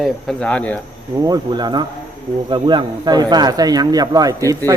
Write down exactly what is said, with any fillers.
พรรษาเนี่ยโอ้ยพูดแล้วเนาะปูกระเบื้องใส่ฟ้าใส่หยังเรียบร้อยติดไฟ